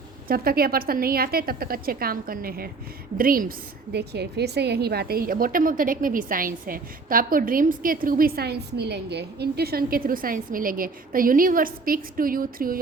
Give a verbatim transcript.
जब तक यह पर्सन नहीं आते तब तक अच्छे काम करने हैं। ड्रीम्स, देखिए फिर से यही बात है, बॉटम ऑफ द डेक में भी साइंस है, तो आपको ड्रीम्स के थ्रू भी साइंस मिलेंगे, इंट्यूशन के थ्रू साइंस मिलेंगे। तो universe speaks to you through